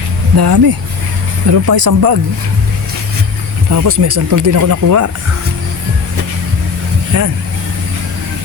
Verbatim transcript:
Dami. Meron pa isang bag. Tapos may santol din ako nakuha. Yan.